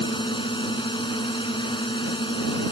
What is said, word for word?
(no speech)